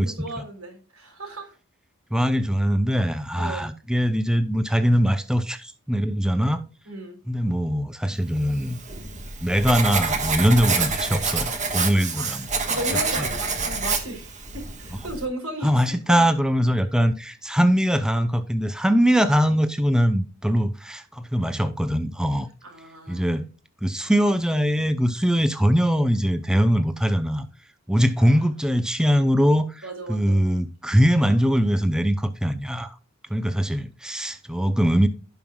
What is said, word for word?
있습니까? 좋아하는데. 좋아하긴 좋아하는데, 아, 네. 그게 이제 뭐 자기는 맛있다고 쭉 내려주잖아? 음. 근데 뭐 사실은 메가나 뭐 이런 데보다 맛이 없어요. 공오일보다 뭐. 그치? 맛이 좀 정성이 아, 있네. 맛있다. 그러면서 약간 산미가 강한 커피인데, 산미가 강한 것 치고 난 별로 커피가 맛이 없거든. 어, 아, 이제 그 수요자의 그 수요에 전혀 이제 대응을 못 하잖아. 오직 공급자의 취향으로 맞아, 맞아. 그, 그의 만족을 위해서 내린 커피 아니야. 그러니까 사실 조금 의미